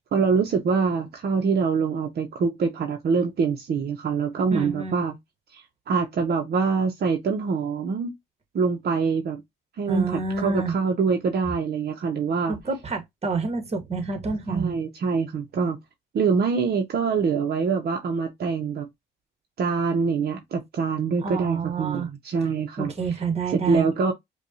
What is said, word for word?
พอเรารู้สึกว่า ข้าวที่เราลงเอาไปคลุกไปผัดอะ ก็เริ่มเปลี่ยนสีอะค่ะ แล้วก็เหอมือนแบะ ๆ บว่า อาจจะแบบว่าใส่ต้นหอมลงไปแบบให้อ๋มันผัดเข้ากับอ ข้าวด้วยก็ได้ อะไรเงี้ยค่ะ หรือว่า แล้วก็ผัดต่อให้มันสุกไหมคะ? ต้นใชหอ่ ม ใช่ค่ะ ก็ หรือไม่ก็เหลือไว้แบบว่าเอามาแต่งแบบจาน อย่างเงี้ย จัดจานด้วยอ๋อ ก็ได้ค่ะคุณหมวก ใช่ค่ะ โอเคค่ะ ไดเสร็จ้ ๆ แล้วก็